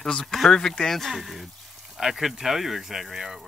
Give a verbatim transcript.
It was a perfect answer, dude. I could tell you exactly how it works.